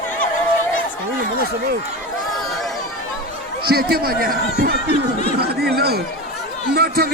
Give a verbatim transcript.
Siapa yang? Not